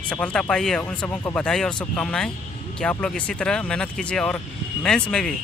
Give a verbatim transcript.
सफलता पाई है, उन सबों को बधाई और शुभकामनाएं कि आप लोग इसी तरह मेहनत कीजिए और मेंस में भी